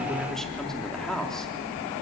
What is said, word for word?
whenever she comes into the house.